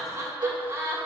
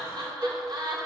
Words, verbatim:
(no speech)